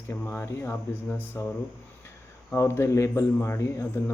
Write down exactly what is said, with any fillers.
ಮಾರಿ ಆ ಬಿಸ್ನೆಸ್ ಅವರು ಅವ್ರದ್ದೇ ಲೇಬಲ್ ಮಾಡಿ ಅದನ್ನು